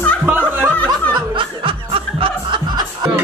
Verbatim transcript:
Bubble episodes.